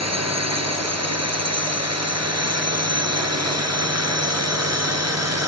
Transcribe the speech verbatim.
(no speech)